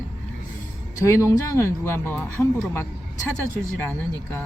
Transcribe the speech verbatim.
저희 농장을 누가 뭐 함부로 막 찾아주질 않으니까